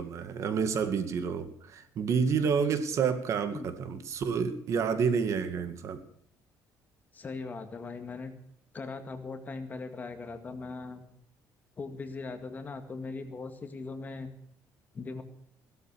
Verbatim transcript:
है, हमेशा बिजी रहो। बिजी रहोगे सब काम खत्म, सो- याद ही नहीं आएगा इंसान। सही बात है भाई। मैंने करा था बहुत टाइम पहले, ट्राई करा था मैं। खूब बिजी रहता था ना, तो मेरी बहुत सी चीजों में दिमाग